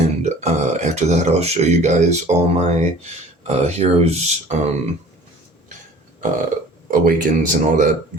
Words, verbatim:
And uh, after that, I'll show you guys all my uh, Heroes um, uh, Awakens and all that